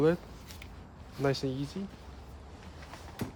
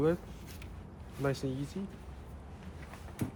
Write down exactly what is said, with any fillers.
Good, nice and easy.